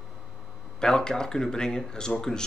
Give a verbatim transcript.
bij elkaar kunnen brengen en zo kunnen